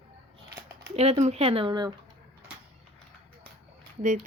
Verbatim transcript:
এবার তুমি খেয়ে নাও নাও।